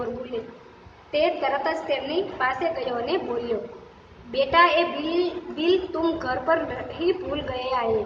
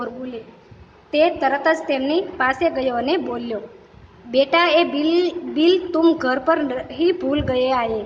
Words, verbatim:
બોલે. તે તરત જ તેમની પાસે ગયો અને બોલ્યો, બેટા એ બિલ બિલ તુમ ઘર પર ही भूल गए आए.